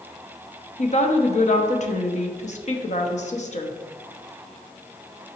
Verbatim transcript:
He thought it a good opportunity to speak about his sister.